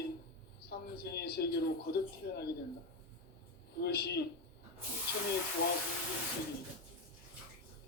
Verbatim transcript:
삼생의 세계로 거듭 태어나게 된다. 그것이 부처의 도화 생전 세계이다.